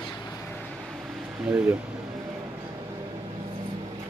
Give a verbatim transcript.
এই যে